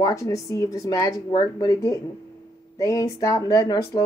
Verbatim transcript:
watching to see if this magic worked, but it didn't. They ain't stopped nothing or slowed